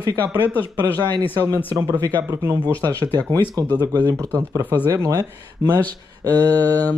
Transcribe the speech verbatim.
ficar pretas, para já inicialmente serão para ficar porque não vou estar a chatear com isso, com tanta coisa importante para fazer, não é? Mas uh,